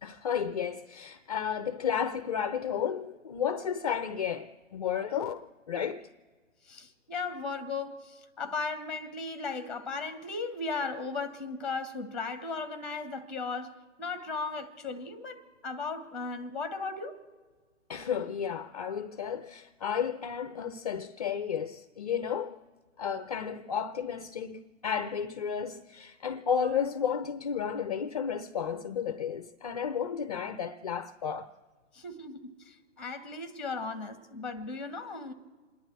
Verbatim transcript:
Oh, yes. Uh, the classic rabbit hole. What's your sign again? Virgo, right? Yeah, Virgo. Apparently, like apparently, we are overthinkers who try to organize the chaos. Not wrong, actually, but about and what about you? Yeah, I would tell. I am a Sagittarius, you know, uh, kind of optimistic, adventurous, and always wanting to run away from responsibilities. And I won't deny that last part. At least you are honest. But do you know?